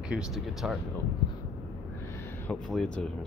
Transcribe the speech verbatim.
acoustic guitar built. Hopefully it's a